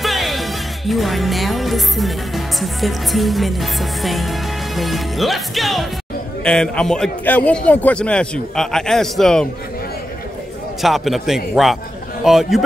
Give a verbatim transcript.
You are now listening to fifteen minutes of Fame Radio. Let's go! And I'm uh, one more question to ask you. I, I asked um, Top and I think Rock. Uh, you